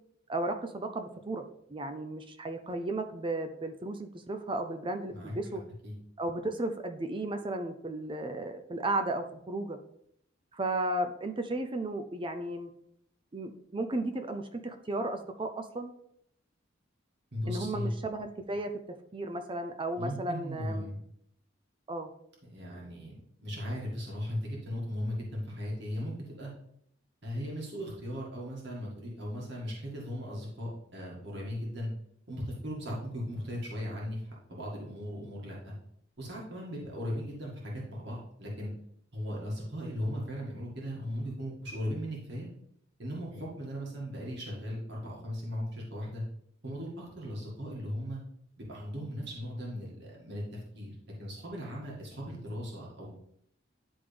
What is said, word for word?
أوراق الصداقة بفاتورة، يعني مش هيقيّمك ب بالفلوس اللي بتصرفها أو بالbrand اللي معاكِ بتلبسه، حق أكيد. أو بتصرف قد إيه مثلًا في ال في القعدة أو في الخروجة. فأنت شايف إنه يعني م ممكن دي تبقى مشكلة اختيار أصدقاء أصلًا؟ إن هم مش بُصّي شبهك كفاية في التفكير مثلًا أو مثلًا ممكن آمم آه. يعني مش عارف بصراحة، أنتِ جِبتِ نقطة مهمة جدًا في حياتي، هي ممكن تبقى آآ هي مش سوء اختيار أو مثلًا ما تقولي أو مثلًا مش حتّة هم أصدقاء آآ قريبين جدًا، هم تفكيرهم ساعات ممكن يكون مختلف شوية عني في ح في بعض الأمور وأمور لأ، وساعات كمان بنبقى قريبين جدًا في حاجات مع بعض، لكن هو الأصدقاء اللي هم فعلًا بيعملوا كده هم ممكن يكونوا مش قريبين منّي كفاية، لإن هم بحُكم إن أنا مثلًا بقى لي شغّال أربع أو خمس سنين معاهم في شركة واحدة، هم دول أكتر الأصدقاء اللي هم بيبقى عندهم نفس النوع ده من ال من التفكير، لكن أصحاب العمل أصحاب الدراسة أو